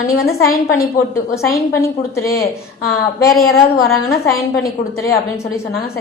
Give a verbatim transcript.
நீ வந்து சைன் பண்ணி போட்டு சைன் பண்ணி கொடுத்துரு, வேற யாராவது வராங்கன்னா சைன் பண்ணி கொடுத்துரு அப்படின்னு சொல்லி சொன்னாங்க.